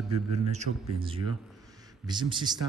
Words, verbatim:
birbirine çok benziyor. Bizim sistem